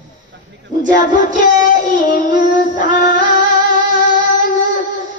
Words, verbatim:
जब के इंसान